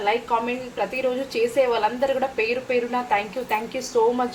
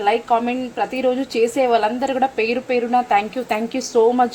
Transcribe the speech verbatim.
like comment ప్రతిరోజు చేసే వాళ్ళందరూ కూడా పేరు పేరున thank you thank you so much